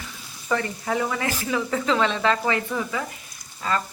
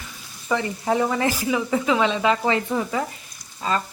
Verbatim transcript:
Sorry hello म्हणायचं नव्हतं, तुम्हाला दाखवायचं होतं.